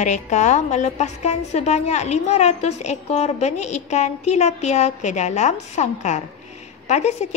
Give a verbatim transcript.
Mereka melepaskan sebanyak lima ratus ekor benih ikan tilapia ke dalam sangkar. Pada setiap